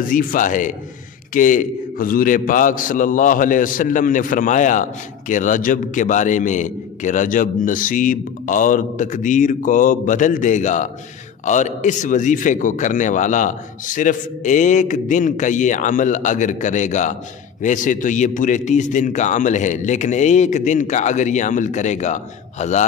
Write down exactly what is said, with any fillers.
वजीफ़ा है कि हुजूर पाक सल्लल्लाहु अलैहि वसल्लम ने फरमाया कि रजब के बारे में कि रजब नसीब और तकदीर को बदल देगा, और इस वजीफ़े को करने वाला सिर्फ़ एक दिन का ये अमल अगर करेगा, वैसे तो ये पूरे तीस दिन का अमल है, लेकिन एक दिन का अगर ये अमल करेगा हज़ार